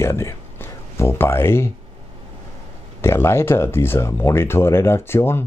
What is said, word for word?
gerne. Wobei der Leiter dieser Monitorredaktion